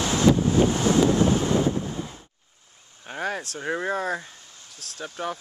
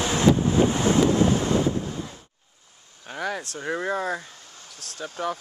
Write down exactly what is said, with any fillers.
Alright, so here we are. Just stepped off